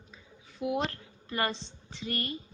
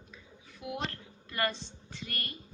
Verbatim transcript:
four plus three